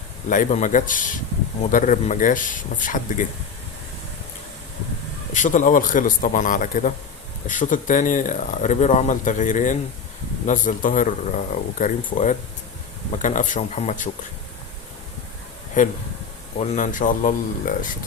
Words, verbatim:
لعيبه ما جاتش، مدرب ما جاش، مفيش حد جه. الشوط الاول خلص طبعا على كده. الشوط التاني ريبيرو عمل تغييرين، نزل طاهر وكريم فؤاد مكان قفشه ومحمد شكري. حلو، قلنا ان شاء الله الشوط